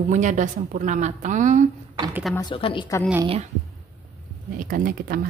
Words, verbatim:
Bumbunya udah sempurna mateng. Nah, kita masukkan ikannya ya. Nah, ikannya kita